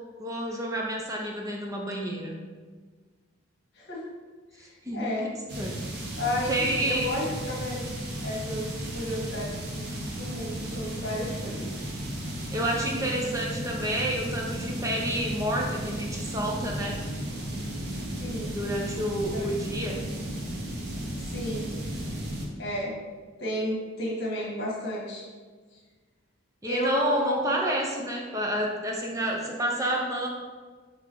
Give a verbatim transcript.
Vou jogar minha saliva dentro de uma banheira. É. Justo. Aí eu gosto de ficar vendo essas curiosidades assim, sobre várias coisas. Eu acho interessante também o tanto de pele morta que a gente solta, né? Sim. Durante o, o dia. Sim. É. Tem, tem também bastante. E não, não parece, né? Assim, se passar a mão